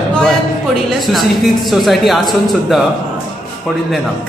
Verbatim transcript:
गोंयांत पडिल्लें सुशिक्षीत सोसायटी आसून सुद्दां पडिल्लें ना.